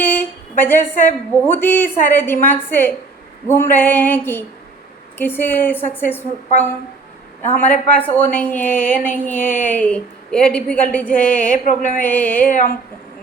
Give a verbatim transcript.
वजह से बहुत ही सारे दिमाग से घूम रहे हैं कि किसे सक्सेस पाऊँ, हमारे पास वो नहीं है, ये नहीं है, ये डिफ़िकल्टीज है, ये प्रॉब्लम है, ये हम